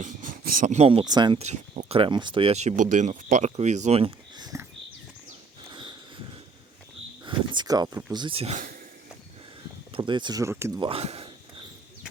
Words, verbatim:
В самому центрі окремо стоячий будинок в парковій зоні. Цікава пропозиція. Продається вже роки два.